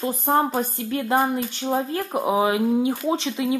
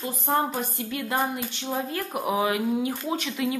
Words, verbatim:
то сам по себе данный человек не хочет и не